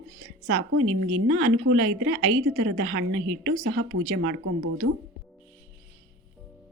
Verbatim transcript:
ಸಾಕು. ನಿಮ್ಗೆ ಇನ್ನೂ ಅನುಕೂಲ ಇದ್ದರೆ ಐದು ಥರದ ಹಣ್ಣು ಇಟ್ಟು ಸಹ ಪೂಜೆ ಮಾಡ್ಕೊಬೋದು.